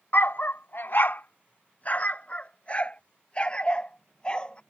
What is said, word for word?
(no speech)